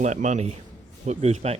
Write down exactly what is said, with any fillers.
that money, what goes back